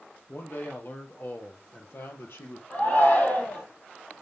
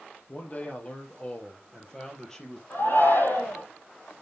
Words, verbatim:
One day I learned all and found that she was